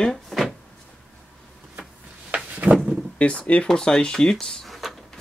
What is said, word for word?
is A four size sheets